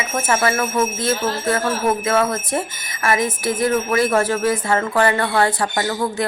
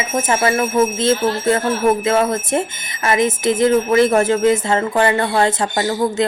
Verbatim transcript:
দেখো ছাপান্ন ভোগ দিয়ে প্রভুকে এখন ভোগ দেওয়া হচ্ছে। আর এই স্টেজের উপরেই গজবেশ ধারণ করানো হয়, ছাপ্পান্ন ভোগ দেওয়া